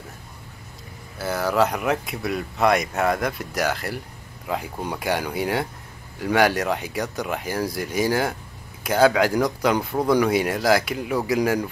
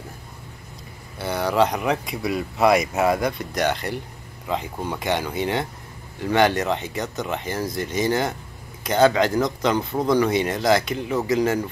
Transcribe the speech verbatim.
آه راح نركب البايب هذا في الداخل، راح يكون مكانه هنا. الماء اللي راح يقطر راح ينزل هنا كأبعد نقطة، المفروض انه هنا، لكن لو قلنا انه